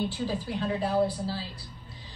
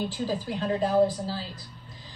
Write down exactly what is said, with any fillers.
two to three hundred dollars a night.